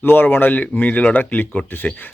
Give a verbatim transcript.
Lower model middle order click করতেছে।